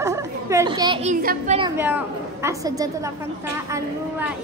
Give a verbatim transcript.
Perché il Giappone abbiamo assaggiato la Fanta all'uva